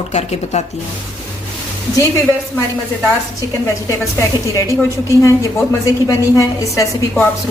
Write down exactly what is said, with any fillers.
करके बताती हूँ। जी व्यूअर्स, हमारी मज़ेदार चिकन वेजिटेबल्स पैकेट रेडी हो चुकी हैं। ये बहुत मज़े की बनी है। इस रेसिपी को आप